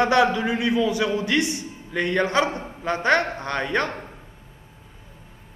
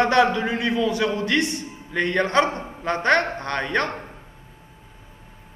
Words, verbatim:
dalle de le niveau zéro dix, la terre,